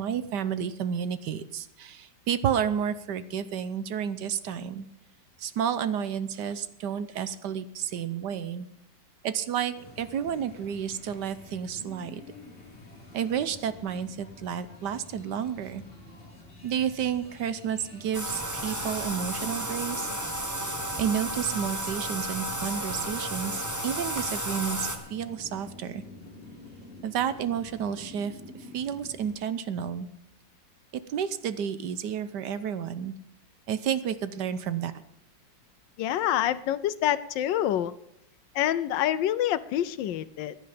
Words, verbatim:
My family communicates. People are more forgiving during this time. Small annoyances don't escalate the same way. It's like everyone agrees to let things slide. I wish that mindset la- lasted longer. Do you think Christmas gives people emotional grace? I notice more patience in conversations, even disagreements feel softer. That emotional shift feels intentional. It makes the day easier for everyone. I think we could learn from that. Yeah, I've noticed that too. And I really appreciate it.